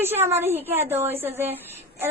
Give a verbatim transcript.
সে আমার হিকে দইছে যে